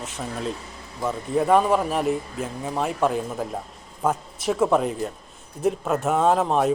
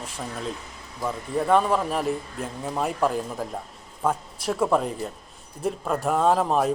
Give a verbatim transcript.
വർഷങ്ങളിൽ വർഗീയത എന്ന് പറഞ്ഞാൽ വ്യംഗ്യമായി പറയുന്നതല്ല, പച്ചക്ക് പറയുകയാണ്. ഇതിൽ പ്രധാനമായും